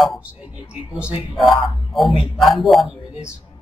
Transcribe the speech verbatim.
y el distrito seguirá aumentando a niveles